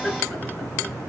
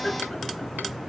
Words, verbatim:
(no speech)